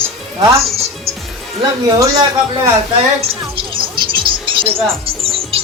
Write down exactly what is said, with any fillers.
हा तुला घेऊन जाय का आपल्या घालता येत का